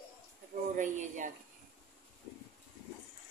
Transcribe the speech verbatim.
रो रही है जाके।